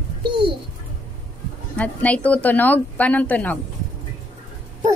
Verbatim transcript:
P. At naitutunog? Paano tunog?